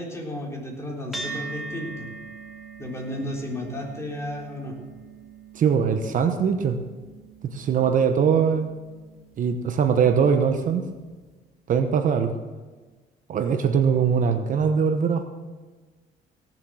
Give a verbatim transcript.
Hecho como que te tratan súper distinto, dependiendo si mataste a o no. Sí, pues el Sans, de hecho. De hecho, si no matáis a todos, y, o sea, matáis a todos y no al Sans, también pasa algo. Hoy, de hecho, tengo como unas ganas de volver a